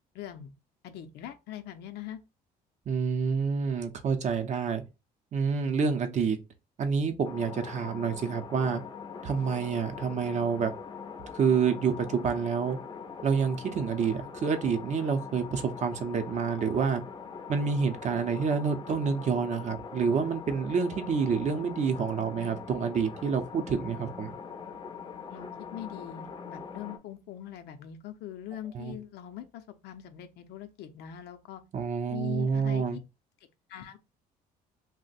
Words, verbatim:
เรื่องอดีตอีกแล้วอะไรแบบเนี้ยนะคะอืมเข้าใจได้อืมเรื่องอดีตอันนี้ผมอยากจะถามหน่อยสิครับว่าทำไมอะทำไมเราแบบคืออยู่ปัจจุบันแล้วเรายังคิดถึงอดีตอะคืออดีตนี่เราเคยประสบความสำเร็จมาหรือว่ามันมีเหตุการณ์อะไรที่เราต้องต้องนึกย้อนอะครับหรือว่ามันเป็นเรื่องที่ดีหรือเรื่องไม่ดีของเราไหมครับตรงอดีตที่เราพูดถึงเนี่ยครับผมความคิดไม่ดีแบบเรื่องฟุ้งๆอะไรแบบนี้ก็คือเรื่องที่อ๋อเราไม่ประสบความสำเร็จในธุรกิจนะคะแล้วก็อ๋มีอะไรอที่ติดค้าง